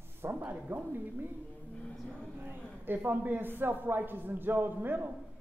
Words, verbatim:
Somebody gonna need me. If I'm being self-righteous and judgmental,